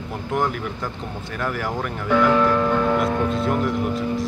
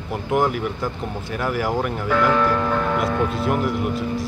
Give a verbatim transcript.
con toda libertad, como será de ahora en adelante, las posiciones de los